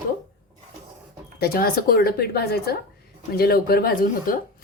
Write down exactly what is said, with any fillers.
शकतो. त्याच्यामुळे असं कोरडं पीठ भाजायचं म्हणजे लवकर भाजून होतं.